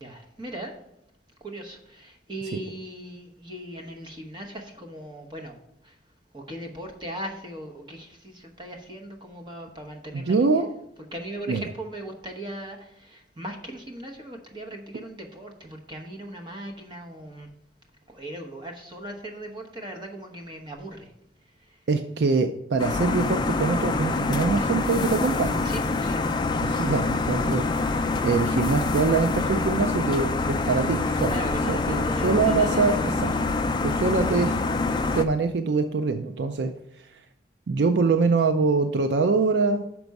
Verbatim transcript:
Ya, mira, curioso. Sí. Y, y en el gimnasio, así como, bueno, o qué deporte hace, o, o qué ejercicio estáis haciendo como para pa mantener la línea. Yo, Porque a mí, por mira, ejemplo, me gustaría, más que el gimnasio, me gustaría practicar un deporte, porque a mí ir a una máquina o, o ir a un lugar solo a hacer deporte, la verdad como que me, me aburre. es que para hacer deporte con otros más, más gente que te acompañe. Sí, sí, Bueno, por ejemplo, el gimnasio, ¿cuál es la ventaja del gimnasio? Que es para ti, solo. claro que es Tú solo independiente. avanzas, exacto. Tú solo te, te manejas y tú ves tu ritmo. Entonces, yo por lo menos hago trotadora,